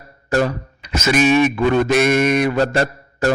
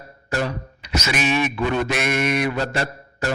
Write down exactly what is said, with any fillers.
Shri Gurudev Datta.